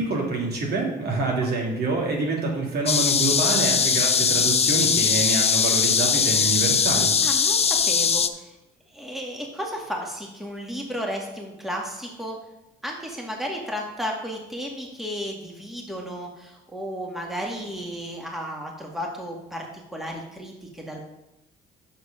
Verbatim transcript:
Piccolo Principe, ad esempio, è diventato un fenomeno globale anche grazie a traduzioni che ne hanno valorizzato i temi universali. Ah, non sapevo. E, e cosa fa sì che un libro resti un classico, anche se magari tratta quei temi che dividono o magari ha trovato particolari critiche dal